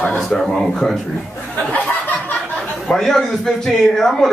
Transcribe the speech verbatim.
I can start my own country. My youngest is fifteen, and I'm on the